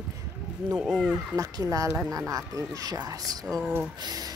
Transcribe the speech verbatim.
noong nakilala na natin siya. So,